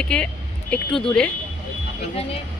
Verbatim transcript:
থেকে একটু দূরে। এখানে